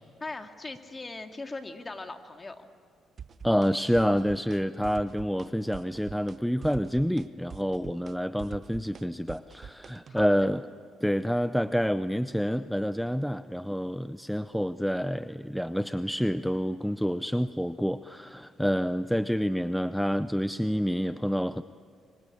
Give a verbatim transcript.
哎呀，最近听说你遇到了老朋友。呃，是啊，但是他跟我分享了一些他的不愉快的经历，然后我们来帮他分析分析吧。好的。呃，对，他大概五年前来到加拿大，然后先后在两个城市都工作生活过。呃，在这里面呢，他作为新移民也碰到了很